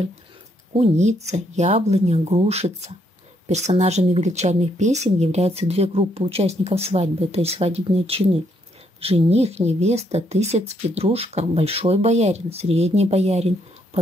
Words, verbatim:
куница, яблоня, грушица. Персонажами величальных песен являются две группы участников свадьбы, это и свадебные чины. Жених, невеста, тысяцкий, дружка, большой боярин, средний боярин,